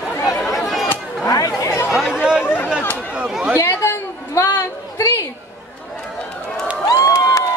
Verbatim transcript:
Jedan, dva, tri.